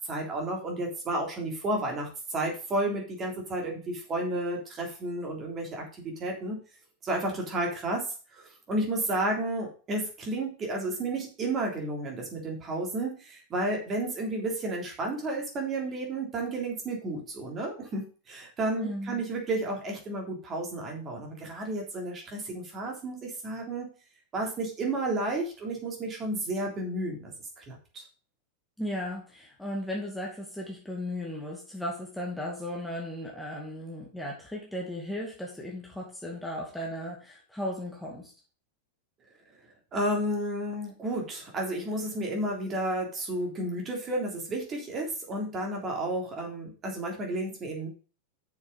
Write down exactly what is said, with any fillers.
Zeit auch noch und jetzt war auch schon die Vorweihnachtszeit voll mit die ganze Zeit irgendwie Freunde treffen und irgendwelche Aktivitäten. Es war einfach total krass. Und ich muss sagen, es klingt ge also, ist mir nicht immer gelungen, das mit den Pausen, weil wenn's irgendwie 'n bisschen entspannter ist bei mir im Leben, dann gelingt's mir gut so, ne? Dann kann Mhm. ich wirklich auch echt immer gut Pausen einbauen. Aber gerade jetzt so in der stressigen Phase, muss ich sagen, war's nicht immer leicht und ich muss mich schon sehr bemühen, dass es klappt. Ja, und wenn du sagst, dass du dich bemühen musst, was ist dann da so 'nen, ähm, ja, Trick, der dir hilft, dass du eben trotzdem da auf deine Pausen kommst? Ähm, gut, also, ich muss es mir immer wieder zu Gemüte führen, dass es wichtig ist und dann aber auch, ähm also, manchmal gelingt's mir eben